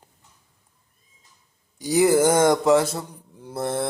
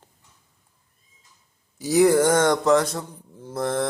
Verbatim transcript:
Iya, apa asam